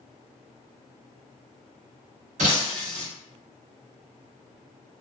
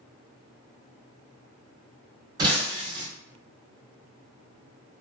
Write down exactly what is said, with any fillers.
(no speech)